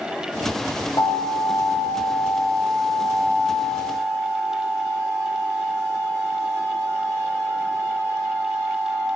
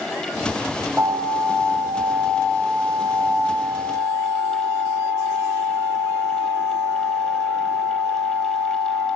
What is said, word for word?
(no speech)